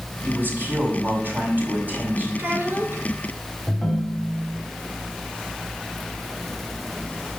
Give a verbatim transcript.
He was killed while trying to attend to